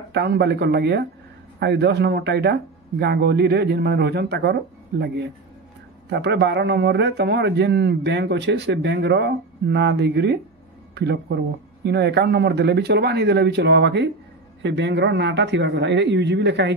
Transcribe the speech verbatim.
town बालिकर लगे आ दस नंबरटा यहाँ गाँ गली रे जेन मैंने रोचन ताकर लगे तापर बारह नंबर रे तुम जेन बैंक अच्छे से बैंक रो ना देकरी फिलअप करबो इन अकाउंट नंबर देले भी चलबा नहीं देले भी चलबा बाकी से बैंक रो नाटा थिबार कथा ये यूजीबी लिखा है